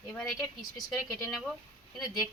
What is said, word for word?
এবার একে piece piece করে কেটে নেব, কিন্তু দেখ